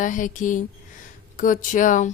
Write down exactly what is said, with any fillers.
है कि कुछ